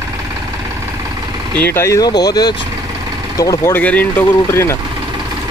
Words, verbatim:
ईंट आई इसमें बहुत तोड़ फोड़ करी ईंटों को रूट रही ना।